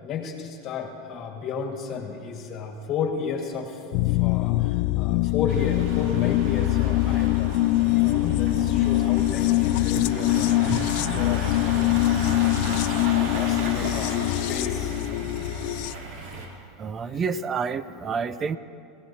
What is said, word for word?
Next star uh, beyond Sun is uh, four years of uh, uh, four year, four light years uh, ahead of us. You know, that shows how time is really a uh, there are uh, massive uh, space. Uh, yes, I I think